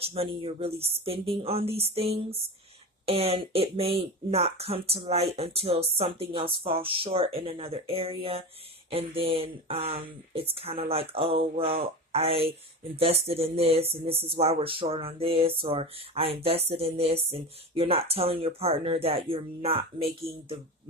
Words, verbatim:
money you're really spending on these things, and it may not come to light until something else falls short in another area, and then um, it's kind of like, oh, well, I invested in this, and this is why we're short on this, or I invested in this, and you're not telling your partner that you're not making the